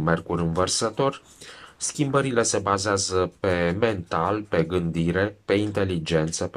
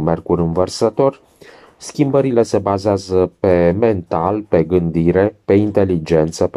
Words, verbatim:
Mercur în Vărsător. Schimbările se bazează pe mental, pe gândire, pe inteligență,